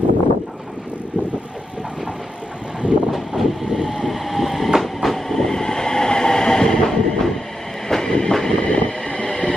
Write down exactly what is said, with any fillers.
(no speech)